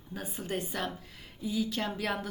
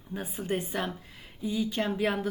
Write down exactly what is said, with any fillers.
nasıl desem, iyiyken bir anda